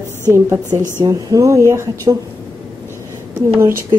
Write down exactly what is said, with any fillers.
семь по Цельсию. Но я хочу немножечко